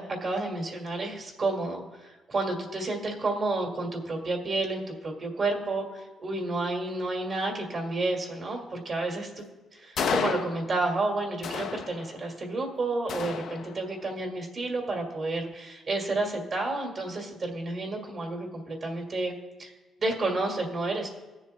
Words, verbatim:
acabas de mencionar es cómodo. Cuando tú te sientes cómodo con tu propia piel, en tu propio cuerpo, uy, no hay, no hay nada que cambie eso, ¿no? Porque a veces tú, como lo comentabas, oh, bueno, yo quiero pertenecer a este grupo o de repente tengo que cambiar mi estilo para poder eh, ser aceptado, entonces te terminas viendo como algo que completamente desconoces, no eres.